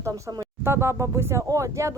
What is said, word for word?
Там саме. Та-да, бабуся, о, діду.